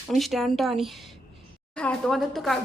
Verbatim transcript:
আমি স্ট্যান্ডটা আনি। হ্যাঁ তোমাদের তো কাল